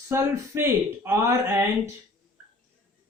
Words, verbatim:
sulfate R and